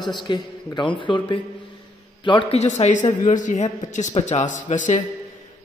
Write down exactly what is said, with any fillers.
इसके ground floor पे। Plot की जो साइज है व्यूअर्स ये है पच्चीस पचास। वैसे